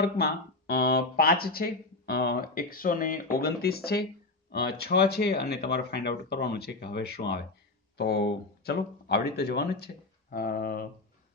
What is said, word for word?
વર્ગમાં પાંચ છે, એકસો ને ઓગણત્રીસ છે, છ છે અને તમારે ફાઇન્ડ આઉટ કરવાનું છે કે હવે શું આવે. તો ચલો આવડી તો જવાનું જ છે.